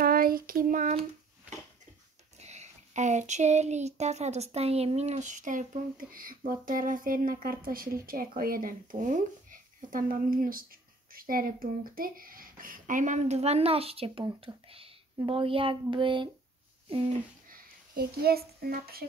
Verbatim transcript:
Jaki mam. E, czyli tata dostanie minus cztery punkty, bo teraz jedna karta się liczy jako jeden punkt. Tata ma minus cztery punkty, a ja mam dwanaście punktów. Bo jakby, mm, jak jest na przykład